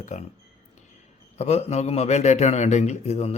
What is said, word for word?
കാണും. അപ്പോൾ നമുക്ക് മൊബൈൽ ഡാറ്റയാണ് വേണ്ടതെങ്കിൽ ഇതൊന്ന്